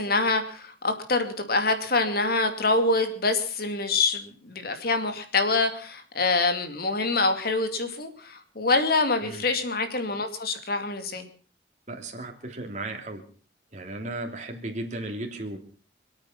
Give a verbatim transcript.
إنها أكتر بتبقى هادفة إنها تروّض بس مش بيبقى فيها محتوى آآ مهم أو حلو تشوفه، والّا ما إمم. بيفرقش معاك المنصة شكلها عامل إزاي؟ لأ الصراحة بتفرق معايا أوي، يعني أنا باحب جدًا اليوتيوب.